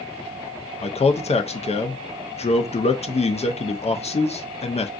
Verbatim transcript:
I called a taxicab, drove direct to the executive offices, and met